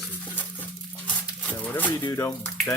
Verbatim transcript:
Yeah, whatever you do, don't bend